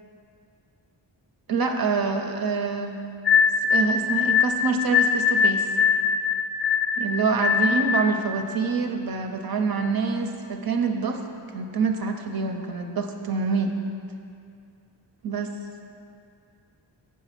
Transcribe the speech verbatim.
لأ آآ س آآ اسمها إيه customer service face to face. اللي هو قاعدين باعمل فواتير، ب باتعامل مع الناس، فكان الضغط كان تمن ساعات في اليوم، كان الضغط مميت. بس.